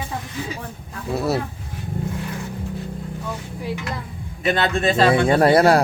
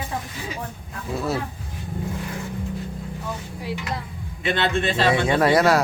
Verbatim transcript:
Tapos yun. Ako na. Oh, wait lang. Ganado na sa amin. Yan na, yan na.